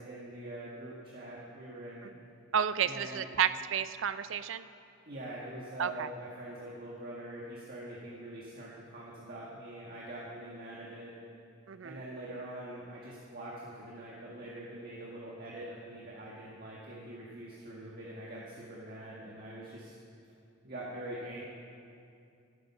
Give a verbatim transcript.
in the, uh, group chat we were in, Oh, okay, so this was a and text-based conversation? yeah, it was, uh, Okay. my friend's, like, little brother, he started making really snarky comments about me, I got really mad at it, and Mhm. then later on, I just blocked him for the night, but later he made a little edit of me that I didn't like, and he refused to remove it, and I got super mad, and I was just got very ang